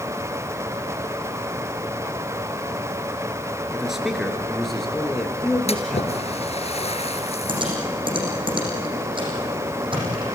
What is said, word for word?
The speaker uses only a few of his talents.